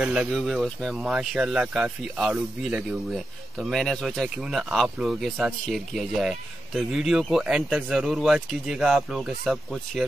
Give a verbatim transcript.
लगे हुए उसमें माशाल्लाह काफी आड़ू भी लगे हुए हैं, तो मैंने सोचा क्यों ना आप लोगों के साथ शेयर किया जाए। तो वीडियो को एंड तक जरूर वॉच कीजिएगा, आप लोगों के सब कुछ शेयर